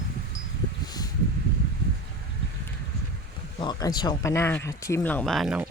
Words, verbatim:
เหมาะกันช่องปะหน้าค่ะทีมหลังบ้านน้อง